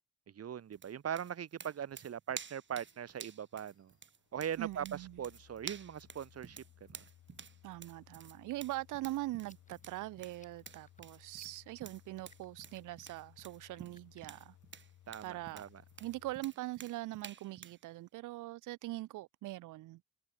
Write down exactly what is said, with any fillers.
Ayun, 'di ba? Yung parang nakikipag-ano sila, partner-partner sa iba pa 'no? O kaya Mm. nagpapa-sponsor, yun mga sponsorship, gano'n. Tama, tama. Yung iba ata naman nagta-travel tapos ayun, pino-post nila sa social media Tama, para tama. hindi ko alam paano sila naman kumikita dun, pero sa tingin ko meron.